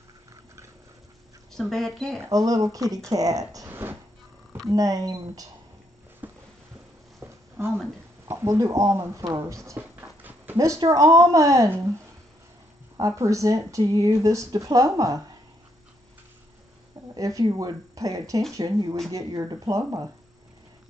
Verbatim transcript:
Some bad cat. A little kitty cat named Almond. We'll do Almond first. Mister Almond, I present to you this diploma. If you would pay attention, you would get your diploma.